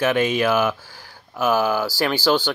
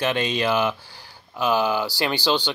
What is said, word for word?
got a uh, uh, Sammy Sosa